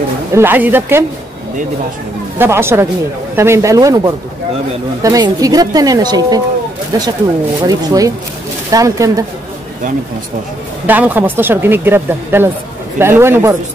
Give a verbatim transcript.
العادي ده بكام؟ دي ب عشرة جنيه. ده ب عشرة جنيه. تمام. بالوانه برضو؟ ده بالوانه. تمام. في جراب تاني انا شايفاه ده شكله غريب شويه. ده عامل كام ده؟ ده عامل خمستاشر. ده عامل خمستاشر جنيه الجراب ده. ده لازم بالوانه برضو.